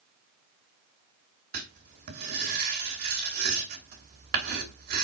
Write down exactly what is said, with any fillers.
(no speech)